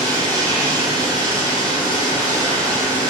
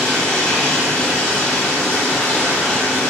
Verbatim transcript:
(no speech)